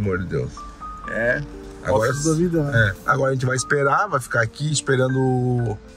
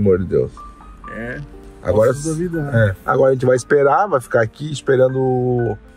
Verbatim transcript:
Pelo amor de Deus. É. Agora, vida, né? é. Agora a gente vai esperar, vai ficar aqui esperando